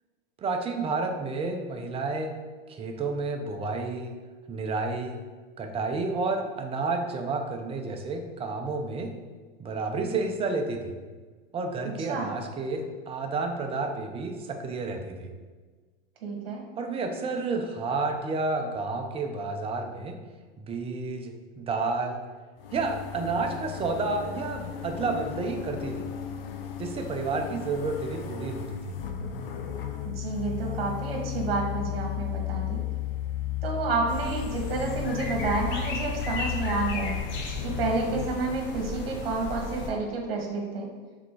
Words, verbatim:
प्राचीन भारत में महिलाएं खेतों में बुवाई, निराई, कटाई और अनाज जमा करने जैसे कामों में बराबरी से हिस्सा लेती थी और घर के अच्छा, अनाज के आदान प्रदान में भी सक्रिय रहती थी। ठीक है। और वे अक्सर हाट या गांव के बाजार में बीज, दाल या अनाज का सौदा या अदला बदली करती थी, जिससे परिवार की जरूरतें भी पूरी होती थी। जी, ये तो काफ़ी अच्छी बात मुझे आपने बता दी। तो आपने जिस तरह से मुझे बताया ना, मुझे अब समझ में आ गया है कि पहले के समय में कृषि के कौन-कौन से तरीके प्रचलित थे।